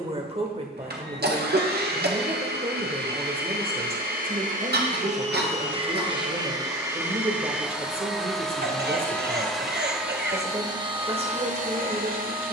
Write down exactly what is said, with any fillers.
were appropriate by Emily Dale, never occurred to him or his ministers to make any provision for the education of women in need of that which had so needlessly been wrested from them. Husband, thus you are